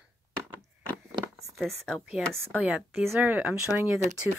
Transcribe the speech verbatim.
It's this L P S. Oh yeah, these are, I'm showing you the two